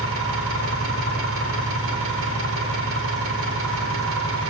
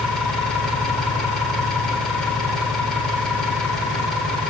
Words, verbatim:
(no speech)